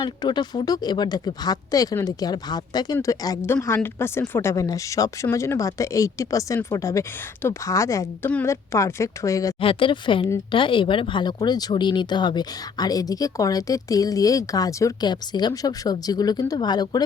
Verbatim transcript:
আর একটু ওটা ফুটুক। এবার দেখি ভাতটা এখানে দেখি, আর ভাতটা কিন্তু একদম হান্ড্রেড পার্সেন্ট ফোটাবে না, সব সময়ের জন্য ভাতটা এইট্টি পার্সেন্ট ফোটাবে। তো ভাত একদম আমাদের পারফেক্ট হয়ে গেছে। ভাতের ফ্যানটা এবারে ভালো করে ঝরিয়ে নিতে হবে। আর এদিকে কড়াইতে তেল দিয়ে গাজর, ক্যাপসিকাম সব সবজিগুলো কিন্তু ভালো করে